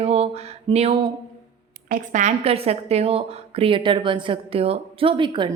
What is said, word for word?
हो, new expand कर सकते हो, क्रिएटर बन सकते हो, जो भी करना